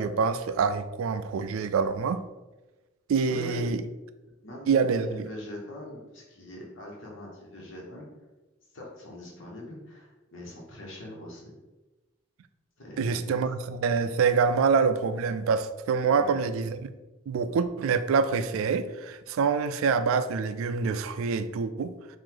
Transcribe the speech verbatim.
je pense, haricots en produit également. Et Oui, même il y a les, les des... végétales, tout ce qui est alternative végétale, certes, sont disponibles, mais ils sont très chers aussi. C'est- Justement, c'est c'est également là le problème parce que moi, comme je disais, beaucoup de mes plats préférés sont faits à base de légumes, de fruits et tout.